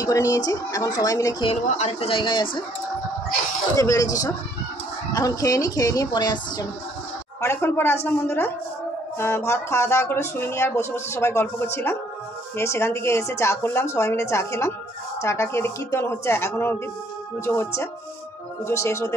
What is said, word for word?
করে নিয়েছি, এখন সবাই মিলে খেয়ে নেবো। আরেকটা জায়গায় আছে যে বেড়েছি সব, এখন খেয়ে নিই, খেয়ে নিয়ে পরে আসছি। চলো, অনেকক্ষণ পরে আসলাম বন্ধুরা, ভাত খাওয়া দাওয়া করে শুয়ে নিয়ে আর বসে বসে সবাই গল্প করছিলাম। এ সেখান থেকে এসে চা করলাম, সবাই মিলে চা খেলাম। চাটা খেয়ে কীর্তন হচ্ছে, এখনও অবধি পুজো হচ্ছে, পুজো শেষ হতে